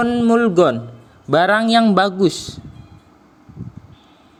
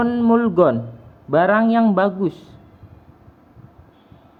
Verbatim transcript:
mulgon, barang yang bagus.